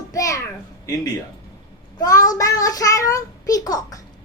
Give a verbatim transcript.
Bear. India. Royal Bear, China, peacock.